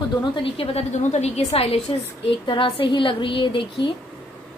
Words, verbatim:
तो दोनों तरीके बता रहे, दोनों तरीके से आईलैशेस एक तरह से ही लग रही है। देखिए